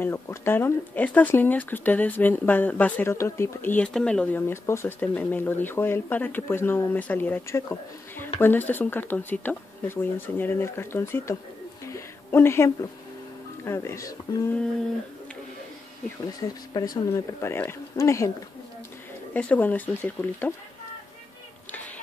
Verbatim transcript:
Me lo cortaron. Estas líneas que ustedes ven va, va a ser otro tip, y este me lo dio mi esposo, este me, me lo dijo él para que pues no me saliera chueco. Bueno, este es un cartoncito, les voy a enseñar en el cartoncito. Un ejemplo, a ver, mmm, híjoles, para eso no me preparé, a ver, un ejemplo. Este, bueno, es un circulito.